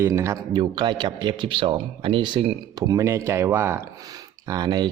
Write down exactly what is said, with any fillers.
นะครับอยู่ใกล้กับ เอฟ สิบสอง อันนี้ซึ่งผมไม่แน่ใจว่าใน